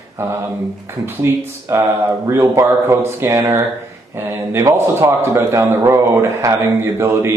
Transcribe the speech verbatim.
um, complete uh, real barcode scanner. And they've also talked about down the road having the ability